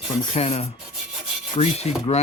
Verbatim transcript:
some kind of greasy grind.